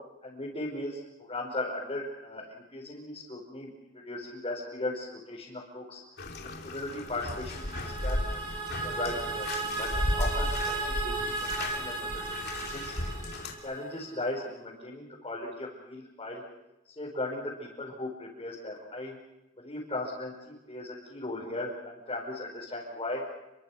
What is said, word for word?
and midday meals programs are under uh, increasingly scrutiny, introducing rest periods, rotation of cooks, and community participation in staff stabilize production. While this offers potential to deepen high-level nutrition, the challenges lies in maintaining the quality of meal while safeguarding the people who prepares them. I believe transparency plays a key role here when families understand why